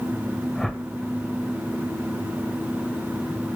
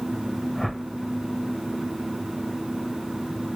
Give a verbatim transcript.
(no speech)